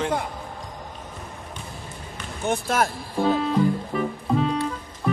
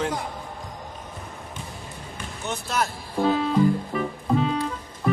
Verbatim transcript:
Costa.